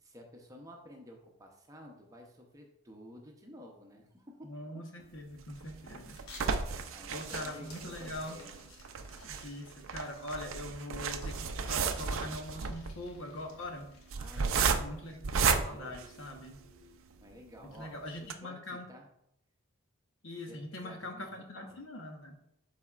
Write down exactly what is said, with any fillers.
Se a pessoa não aprendeu com o passado, vai sofrer tudo de novo, né? Com certeza, com certeza. Pô, cara, muito legal isso, cara. Olha, eu vou ter que colocar no fogo agora. Ah, muito legal, saudade, sabe? É legal. Muito ó, legal. A gente tem que marcar um... Tá? Isso, a gente tem que marcar um café no final de semana, né?